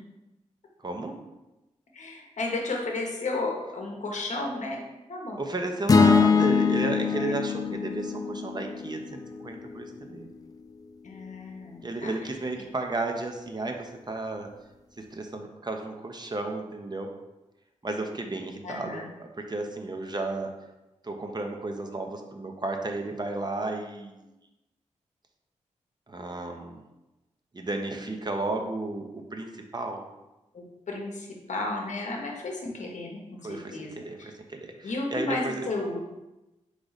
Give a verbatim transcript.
Como? Ainda te ofereceu um colchão, né. Tá bom. Ofereceu nada, ele é que ele achou que devia ser um colchão da IKEA de cento e cinquenta, por isso que ele Ah, ele ele quis meio que pagar de assim: "Ai, você tá se estressando por causa de um colchão", entendeu. Mas eu fiquei bem irritado, aham. porque, assim, eu já tô comprando coisas novas para o meu quarto, aí ele vai lá e hã, e danifica logo o principal. O principal, né. Ah, mas foi sem querer, né, com Foi, foi sem certeza. querer, foi sem querer. E o E que aí mais depois ele você usa?